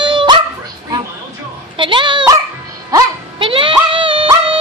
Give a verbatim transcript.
Hello? Hello?